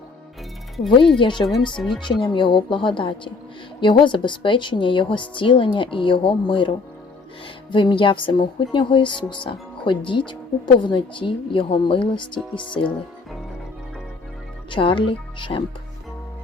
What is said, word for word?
Ви є живим свідченням Його благодаті, Його забезпечення, Його зцілення і Його миру. В ім'я Всемогутнього Ісуса ходіть у повноті Його милості і сили. Чарлі Шемп.